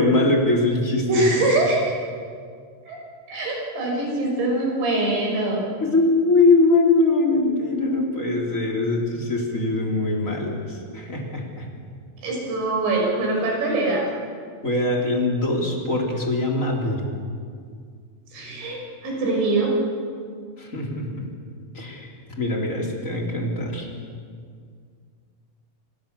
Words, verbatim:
Malo tengo el chiste. Oye, el chiste es muy bueno. Es muy malo, mentira, no puede ser. Esos chistes son muy malos. Estuvo bueno, pero ¿cuánto le da? Voy a darle un dos porque soy amable. Atrevido. Mira, mira, este te va a encantar.